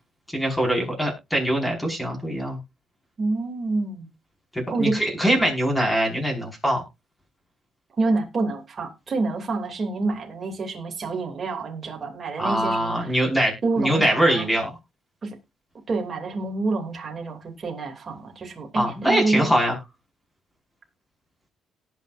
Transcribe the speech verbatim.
今天喝不了以后，呃，带牛奶都行，都一样，嗯，对吧？你可以可以买牛奶，牛奶能放。牛奶不能放，最能放的是你买的那些什么小饮料，你知道吧？买的那些什么啊，牛奶乌牛奶味儿饮龙茶，料不是，对，买的什么乌龙茶那种是最耐放的，就是哎啊，那也哎，挺好呀。